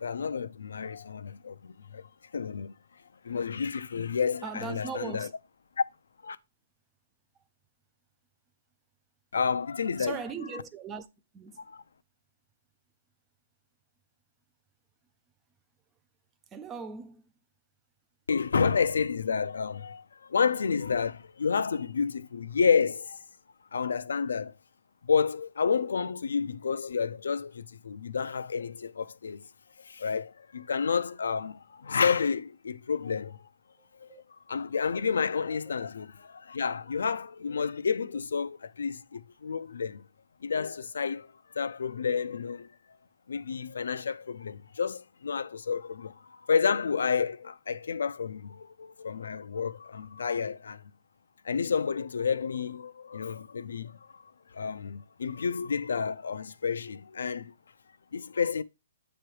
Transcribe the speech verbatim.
But I'm not going to marry someone that's ugly, right? No, no, no. You must be beautiful. Yes, Uh, I that's not understand what. that. Um, the thing is Sorry, I that didn't get to your last statement. Hello. okay, what I said is that um, one thing is that you have to be beautiful. Yes, I understand that, but I won't come to you because you are just beautiful. You don't have anything upstairs, right? You cannot um solve a, a problem. I'm, I'm giving my own instance. So, yeah, you have you must be able to solve at least a problem, either societal problem, you know, maybe financial problem. Just know how to solve problem. For example, I I came back from from my work. I'm tired and I need somebody to help me. You know, maybe um, impute data on spreadsheet, and this person